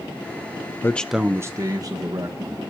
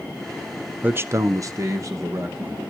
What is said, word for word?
Pitch down the staves of the Rackman.